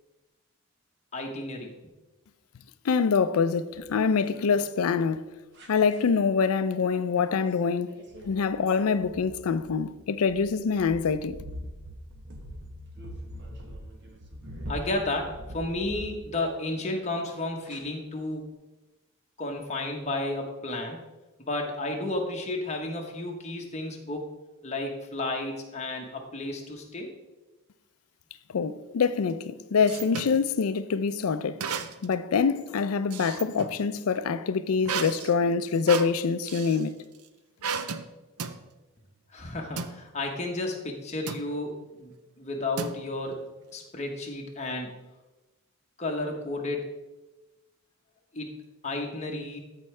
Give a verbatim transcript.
I am the opposite. I'm a meticulous planner. I like to know where I'm going, what I'm doing, and have all my bookings confirmed. It reduces my anxiety. I get that. For me, the ancient comes from feeling too confined by a plan, but I do appreciate having a few key things booked, like flights and a place to stay. Oh, definitely. The essentials needed to be sorted. But then I'll have a backup options for activities, restaurants, reservations, you name it. I can just picture you without your spreadsheet and color coded it itinerary